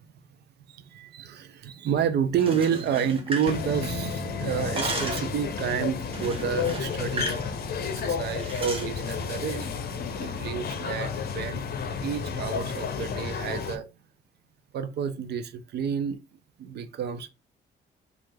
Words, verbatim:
My routine will uh, include the uh, specific time for the study, exercise, or business strategy. Routines that affect each hours of the day has a purpose. Discipline becomes